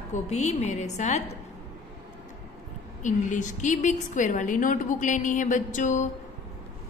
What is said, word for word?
आपको भी मेरे साथ इंग्लिश की बिग स्क्वायर वाली नोटबुक लेनी है बच्चों।